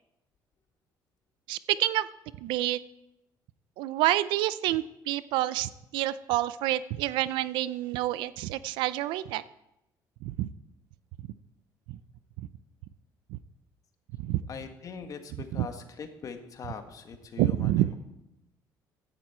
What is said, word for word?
Speaking of clickbait, why do you think people still fall for it even when they know it's exaggerated? I think it's because clickbait taps into human